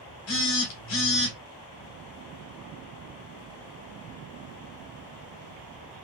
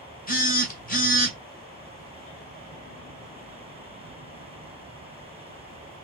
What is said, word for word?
(no speech)